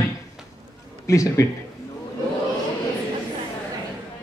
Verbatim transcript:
Please repeat.